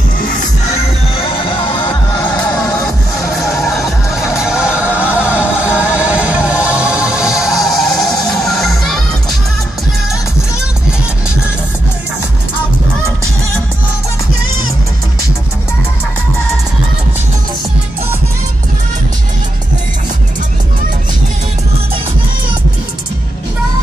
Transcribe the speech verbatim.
(no speech)